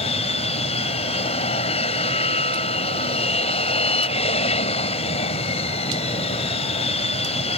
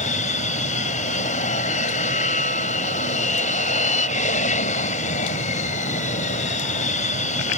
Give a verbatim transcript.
(no speech)